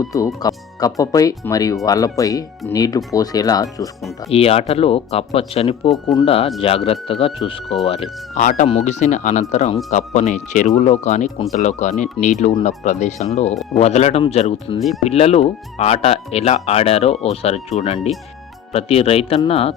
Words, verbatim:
కప్పపై మరియు వాళ్ళపై నీళ్లు పోసేలా చూసుకుంటారు. ఈ ఆటలో కప్ప చనిపోకుండా జాగ్రత్తగా చూసుకోవాలి. ఆట ముగిసిన అనంతరం కప్పని చెరువులో కానీ కుంటలో కానీ నీళ్లు ఉన్న ప్రదేశంలో వదలడం జరుగుతుంది. పిల్లలు ఆట ఎలా ఆడారో ఓసారి చూడండి. ప్రతి రైతన్న